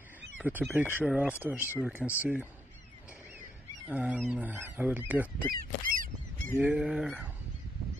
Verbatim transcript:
put a picture after so you can see. And I will get the, yeah.